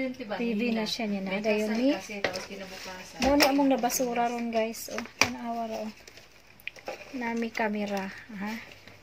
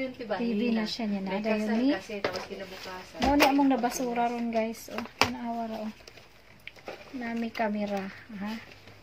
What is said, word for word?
Baby na siya niya na. Dayo ni. Muna among nabasura ron guys. Oh, tanawa ra oh. Nami kamera. Ha.